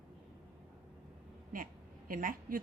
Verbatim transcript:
เนี่ยเห็นไหมอยู่